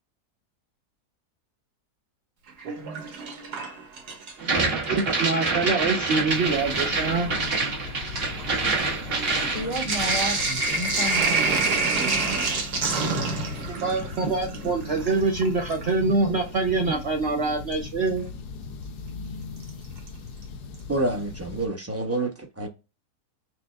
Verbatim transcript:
माशाल्लाह भाई सीढ़ी भी बहुत जैसे हैं यार ناراحت ما باید منتظر بشیم به خاطر نه نفر یه نفر ناراحت نشه. برو همین جان برو شما برو